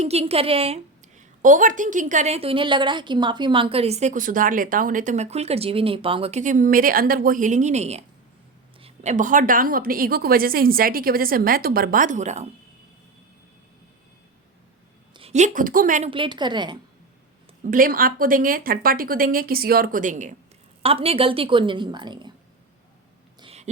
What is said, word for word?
Thinking कर रहे हैं, ओवर थिंकिंग कर रहे हैं, तो इन्हें लग रहा है कि माफ़ी मांगकर रिश्ते को सुधार लेता हूँ, नहीं तो मैं खुलकर जी भी नहीं पाऊँगा, क्योंकि मेरे अंदर वो हीलिंग ही नहीं है। मैं बहुत डाउन हूँ अपनी ईगो की वजह से, एंजाइटी की वजह से मैं तो बर्बाद हो रहा हूँ। ये खुद को मैनिपुलेट कर रहे हैं। ब्लेम आपको देंगे, थर्ड पार्टी को देंगे, किसी और को देंगे, अपने गलती को नहीं मानेंगे।